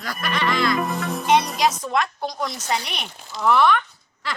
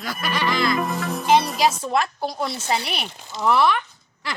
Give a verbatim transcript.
And guess what? Kung unsa ni? Oh?